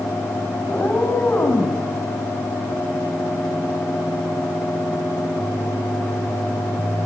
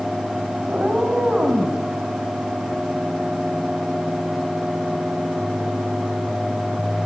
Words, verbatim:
(no speech)